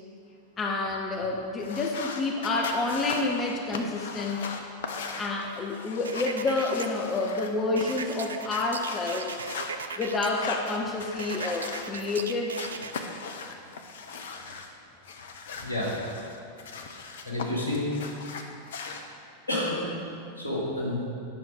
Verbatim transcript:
and uh, just to keep our online image consistent uh, with the you know uh, the versions of ourselves without subconsciously uh, created. Yeah, and if you see, so um,